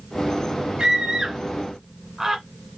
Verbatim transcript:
(no speech)